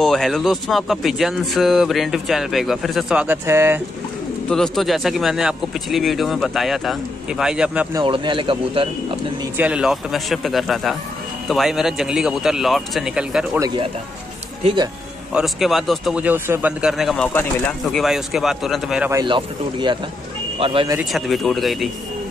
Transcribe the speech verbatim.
तो हेलो दोस्तों, आपका पिजन्स ब्रेन टिप चैनल पे एक बार फिर से स्वागत है। तो दोस्तों, जैसा कि मैंने आपको पिछली वीडियो में बताया था कि भाई जब मैं अपने उड़ने वाले कबूतर अपने नीचे वाले लॉफ्ट में शिफ्ट कर रहा था तो भाई मेरा जंगली कबूतर लॉफ्ट से निकल कर उड़ गया था, ठीक है। और उसके बाद दोस्तों मुझे उससे बंद करने का मौका नहीं मिला क्योंकि भाई उसके बाद तुरंत मेरा भाई लॉफ्ट टूट गया था और भाई मेरी छत भी टूट गई थी।